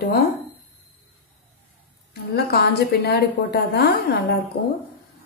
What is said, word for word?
நல்லா காஞ்ச பின்னாடி போட்டால் தான் நல்லாயிருக்கும்.